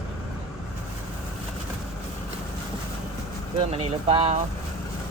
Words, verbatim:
เครื่องมันนี่หรือเปล่า